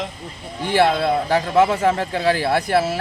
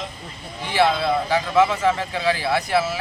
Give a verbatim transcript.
ఈ డాక్టర్ బాబాసాహెబ్ అంబేద్కర్ గారి ఆశయాలను